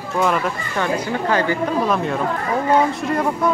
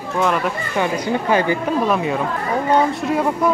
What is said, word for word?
Bu arada kız kardeşimi kaybettim, bulamıyorum. Allah'ım şuraya bakar